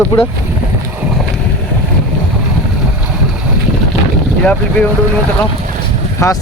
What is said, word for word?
पुढं ही आपली बी M W मित्रांनो. हा